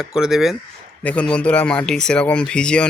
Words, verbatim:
করে দেবেন। দেখুন বন্ধুরা মাটি সেরকম ভিজেও